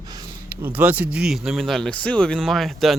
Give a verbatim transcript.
двадцять дві номінальних сили він має. Та